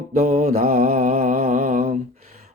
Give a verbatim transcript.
도다.